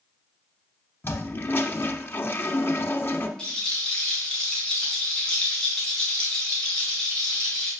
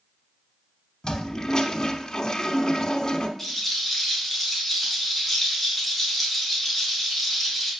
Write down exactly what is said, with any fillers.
(no speech)